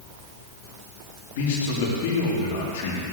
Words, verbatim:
Beasts of the field do not treat